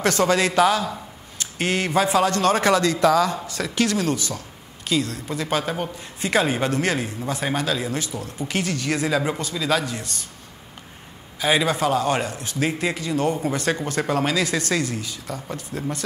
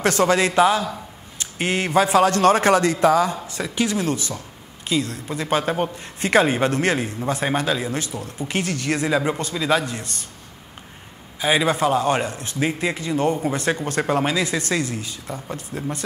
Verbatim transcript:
A pessoa vai deitar e vai falar de na hora que ela deitar, quinze minutos só. quinze. Depois ele pode até voltar. Fica ali, vai dormir ali, não vai sair mais dali a noite toda. Por quinze dias ele abriu a possibilidade disso. Aí ele vai falar, olha, eu deitei aqui de novo, conversei com você pela manhã, nem sei se você existe, tá? Pode ser, mas